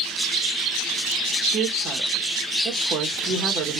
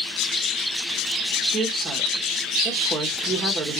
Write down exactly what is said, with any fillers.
Huge silence. Of course, you have heard of